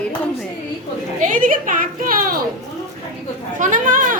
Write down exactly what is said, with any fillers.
এরকম হয়ে এইদিকে তাকাও সোনামা